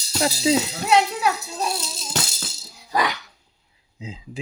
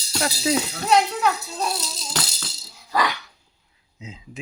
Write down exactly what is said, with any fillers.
Hadi.